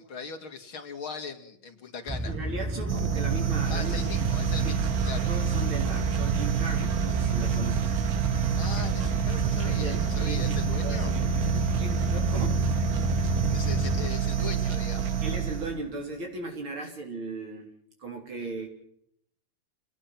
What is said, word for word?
pero hay otro que se llama igual en, en Punta Cana. En realidad son como que la misma... Ah, es el mismo, es el mismo, claro. Todos son de la Jim Carrey. Ah, no sabía, no sabía, ¿es el dueño? ¿Cómo? Es el, es, el, es el dueño, digamos. Él es el dueño, entonces ya te imaginarás el... como que...